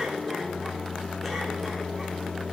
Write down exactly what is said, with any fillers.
(no speech)